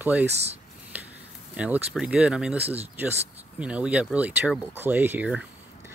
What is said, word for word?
place, and it looks pretty good. I mean, this is just, you know, we got really terrible clay here.